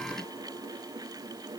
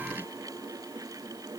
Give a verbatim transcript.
(no speech)